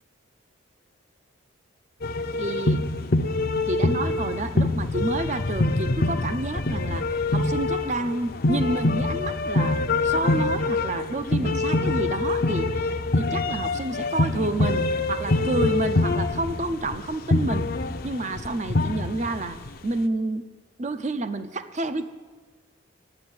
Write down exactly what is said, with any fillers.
Thì chị đã nói rồi đó, lúc mà chị mới ra trường chị cứ có cảm giác rằng là học sinh chắc đang nhìn mình với ánh mắt là soi mói, hoặc là đôi khi mình sai cái gì đó thì thì chắc là học sinh sẽ coi thường mình, hoặc là cười mình, hoặc là không tôn trọng, không tin mình. Nhưng mà sau này chị nhận ra là mình đôi khi là mình khắt khe với